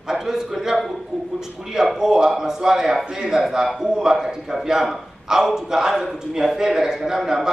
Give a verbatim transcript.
Hatuwezi kuendelea kuchukulia poa masuala ya fedha za umma katika vyama au tukaanza kutumia fedha katika namna ambayo